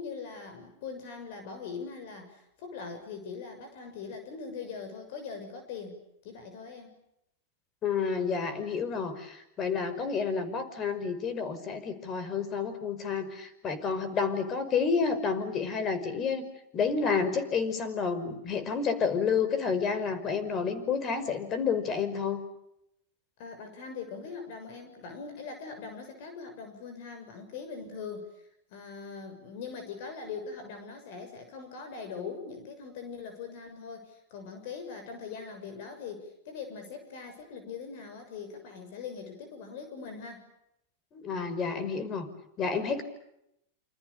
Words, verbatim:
như là full time là bảo hiểm hay là phúc lợi thì chỉ là part time chỉ là tính lương theo giờ thôi, có giờ thì có tiền, chỉ vậy thôi em. À, dạ em hiểu rồi. Vậy là có nghĩa là làm part time thì chế độ sẽ thiệt thòi hơn so với full time. Vậy còn hợp đồng thì có ký hợp đồng không chị, hay là chỉ đến làm check in xong rồi hệ thống sẽ tự lưu cái thời gian làm của em rồi đến cuối tháng sẽ tính lương cho em thôi? À, part time thì cũng cái hợp đồng em vẫn ấy là cái hợp đồng nó sẽ khác với hợp đồng full time, vẫn ký bình thường. À, nhưng mà chỉ có là điều cái hợp đồng nó sẽ sẽ không có đầy đủ những cái thông tin như là full time thôi, còn vẫn ký. Và trong thời gian làm việc đó thì cái việc mà xếp ca xếp lịch như thế nào á, thì các bạn sẽ liên hệ trực tiếp với quản lý của mình ha. À dạ em hiểu rồi. Dạ em hết